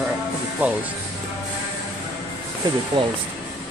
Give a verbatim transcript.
Alright, could be closed. Could be closed.